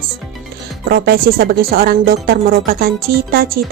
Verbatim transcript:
Profesi sebagai seorang dokter merupakan cita-cita